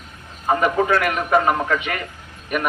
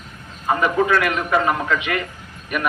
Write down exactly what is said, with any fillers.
அந்த கூட்டணியில் இருக்கிற நம்ம கட்சி என்ன